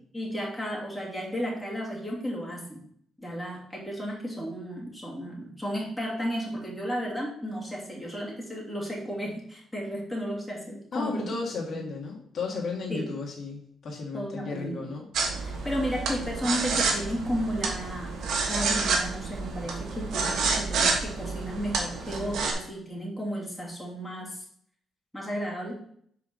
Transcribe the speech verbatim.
Y ya cada, o sea, ya es de la, acá de la región que lo hacen. Ya la, hay personas que son, son, son expertas en eso, porque yo la verdad no sé hacer, yo solamente sé- lo sé comer, del resto no lo sé hacer. Ah, pero Como todo se aprende, ¿no? Todo se aprende en YouTube sí, así todo se fácilmente. Qué rico, aprende. ¿no? Pero mira que hay personas de que tienen como la, la habilidad, no sé, me parece que tienen personas que cocinan mejor que otras y tienen como el sazón más, más agradable.